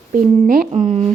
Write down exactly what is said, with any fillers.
പിന്നെ